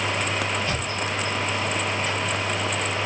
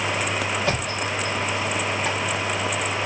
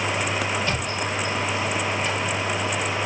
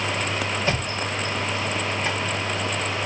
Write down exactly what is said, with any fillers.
(no speech)